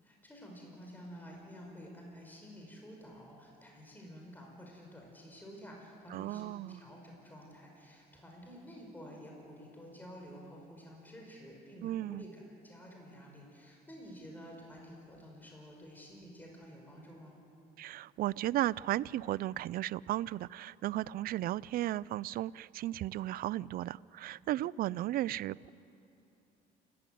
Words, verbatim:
这种情况下呢，医院会安排心理疏导、弹性轮岗或者是短期休假，帮助系统哦，调整状态。团队内部啊，也鼓励多交流和互相支持，避免无力嗯。感加重压力。那你觉得团体活动的时候对心理健康有帮助吗？我觉得啊团体活动肯定是有帮助的，能和同事聊天啊，放松，心情就会好很多的。那如果能认识